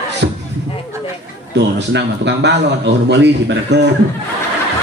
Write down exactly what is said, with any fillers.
Tuh senang mah tukang balon, oh nu meuli si Barker.